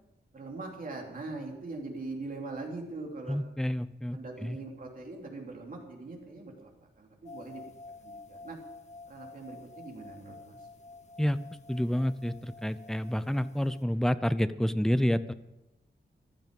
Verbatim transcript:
Berlemak ya, nah itu yang jadi dilema lagi tuh kalau Oke oke Anda oke. ingin protein tapi berlemak jadinya kayaknya bertolak belakang, tapi boleh dipikirkan juga. Nah, saran aku yang berikutnya gimana menurut Mas? Iya aku setuju banget sih terkait kayak bahkan aku harus merubah targetku sendiri ya ter